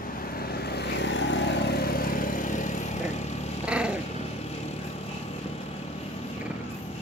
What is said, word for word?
(no speech)